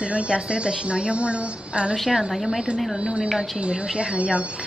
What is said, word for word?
rồi cha sẽ tới nói với mô luôn à lúc sáng đó với mấy thứ này là nuôi nên lo chuyện rồi sẽ hàng dòng